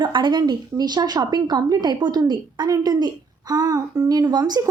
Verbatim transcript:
అడగండి, నిషా shopping complete అయిపోతుంది అని అంటుంది. నేను వంశీ